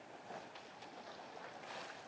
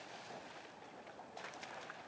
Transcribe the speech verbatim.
(no speech)